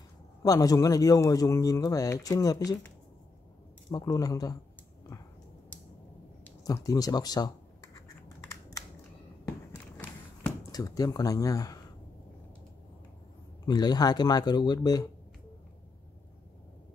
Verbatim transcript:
Các bạn mà dùng cái này đi đâu mà dùng nhìn có vẻ chuyên nghiệp đấy chứ. Bóc luôn này không ta? Rồi, tí mình sẽ bóc sau. Thử tiếp con này nha. Mình lấy hai cái micro u ét bê.